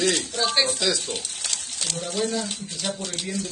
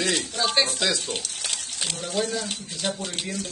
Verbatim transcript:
Sí, protesto. protesto. Enhorabuena y que sea por el bien de